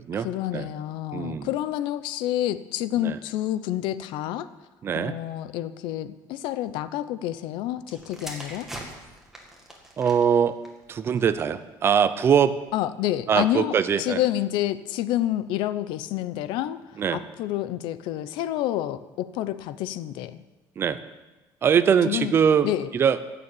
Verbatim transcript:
네. 그러네요. 음. 그러면은 혹시 지금 네. 두 군데 다 네. 어 이렇게 회사를 나가고 계세요? 재택이 아니라? 어 두 군데 다요? 아 부업 아 네. 아 아니요. 부업까지? 예. 지금 인제 지금 일하고 계시는 데랑 네. 앞으로 인제 그 새로 오퍼를 받으신 데 네. 아 일단은 두 군 지금 네. 일하